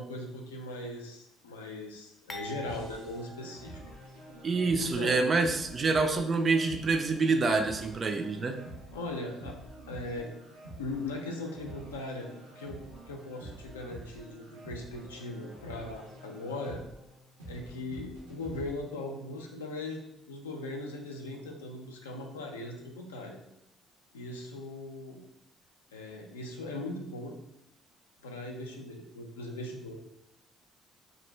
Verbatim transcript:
uma coisa um pouquinho mais, mais é, geral, né? Não específico. Isso, é mais geral sobre um ambiente de previsibilidade, assim, para eles, né? Olha, é, na questão tributária, o que eu, que eu posso te garantir de perspectiva para agora é que o governo atual busca, na verdade, os governos eles vêm tentando buscar uma clareza tributária. Isso é, isso é muito bom para investidor, para os investidores.